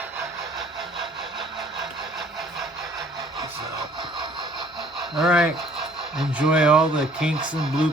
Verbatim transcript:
So, all right. Enjoy all the kinks and blue